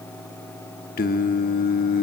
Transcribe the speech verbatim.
do